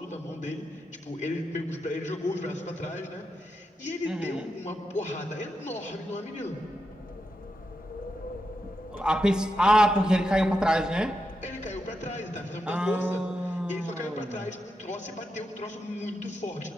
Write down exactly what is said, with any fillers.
da mão dele, tipo, ele, pegou, ele jogou os braços pra trás, né? E ele uhum. deu uma porrada enorme numa menina. A pessoa... Ah, porque ele caiu pra trás, né? Ele caiu pra trás, ele tava fazendo uma ah. força. E ele só caiu pra trás, um troço e bateu um troço muito forte.